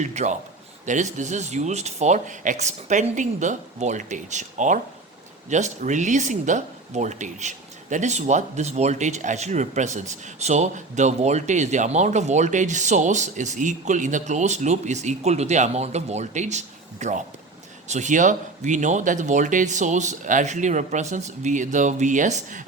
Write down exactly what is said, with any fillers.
drop. That is, this is used for expanding the voltage or just releasing the voltage. That is what this voltage actually represents. So the voltage, the amount of voltage source is equal in the closed loop is equal to the amount of voltage drop. So here we know that the voltage source actually represents v, the Vs,